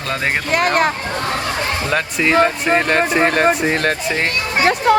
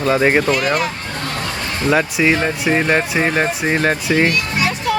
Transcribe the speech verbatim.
ਹੌਸਲਾ ਦੇ ਕੇ ਤੋੜਿਆ ਵਾ। Let's see let's see let's see let's see let's see